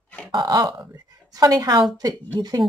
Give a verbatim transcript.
uh, it's funny how th you think